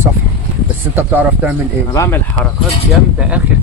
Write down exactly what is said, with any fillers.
صفحه، بس انت بتعرف تعمل ايه؟ انا بعمل حركات جامده اخر